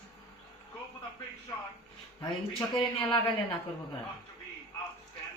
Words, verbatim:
ইচ্ছা করে নেওয়া লাগালে না করবো কারণ